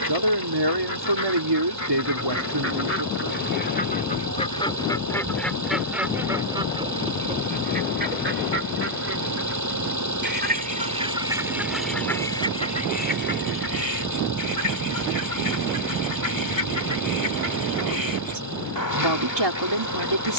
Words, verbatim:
Southern Marion for many years, David Weston. Bobby Jacqueline wanted to